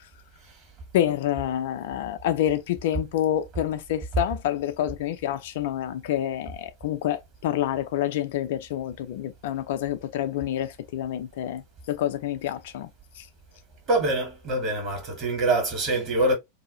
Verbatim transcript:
Per avere più tempo per me stessa, fare delle cose che mi piacciono e anche comunque parlare con la gente mi piace molto, quindi è una cosa che potrebbe unire effettivamente le cose che mi piacciono. Va bene, va bene Marta, ti ringrazio. Senti, ora